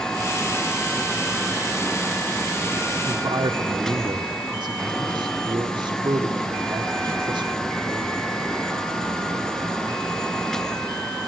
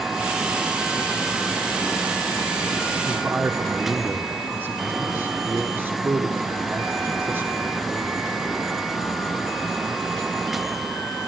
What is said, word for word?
The fire from the window consequently obscured visibility of the light and crystal below.